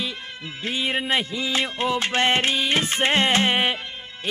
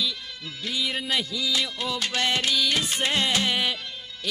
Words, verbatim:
वीर नहीं ओ बैरी से